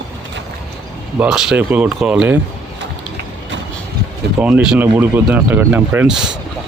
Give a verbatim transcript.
Box టైప్లో కొట్టుకోవాలి. ఈ ఫౌండేషన్లో ఊడిపోద్దని అట్లా కట్టినాం ఫ్రెండ్స్.